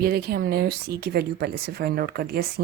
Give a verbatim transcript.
ये देखिए हमने सी की वैल्यू पहले से फाइंड आउट कर लिया। सी